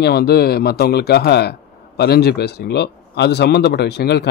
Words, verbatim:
நீங்கள் வந்து மற்றவங்களுக்காக பரிஞ்சு பேசுகிறீங்களோ அது சம்மந்தப்பட்ட விஷயங்கள்